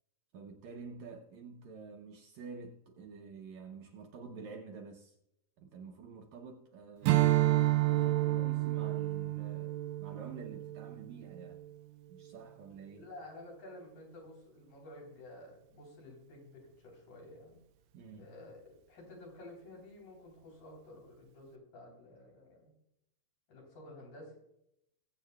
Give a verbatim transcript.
فبالتالي انت انت مش ثابت، آه، يعني مش مرتبط بالعلم ده بس، انت المفروض مرتبط آه، بشكل رئيسي مع ال- مع العملة اللي بتتعامل بيها يعني. مش صح ولا ايه؟ لا انا بتكلم، انت بص الموضوع يبقى بص للبيج بيكتشر شويه يعني. امم. آه، الحته اللي بتكلم فيها دي ممكن تخص اكتر الجزء بتاع ال- الاقتصاد الهندسي.